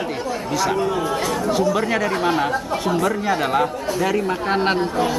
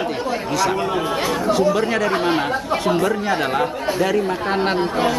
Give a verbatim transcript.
Bisa. Sumbernya dari mana? Sumbernya adalah dari makanan